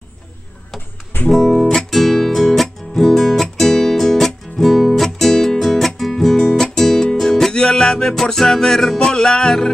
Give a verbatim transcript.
Me pidió el ave por saber volar.